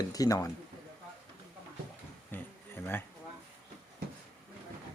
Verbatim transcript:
เป็นที่นอนนี่เห็นไหม